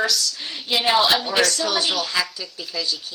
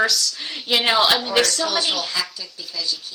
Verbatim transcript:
you know, I mean, or there's so many. Or it feels real hectic because you can't.